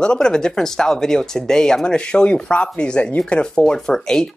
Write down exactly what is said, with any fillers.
A little bit of a different style video today. I'm going to show you properties that you can afford for eight